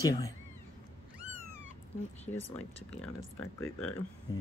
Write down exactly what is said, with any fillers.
doing? He doesn't like to be on his back like that. Yeah.